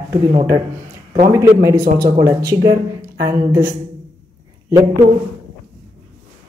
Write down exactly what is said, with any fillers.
to be noted. Trombiculate mite is also called a chigger, and this lepto